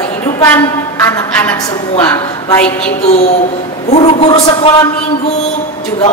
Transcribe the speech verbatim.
Kehidupan anak-anak semua, baik itu guru-guru sekolah minggu, juga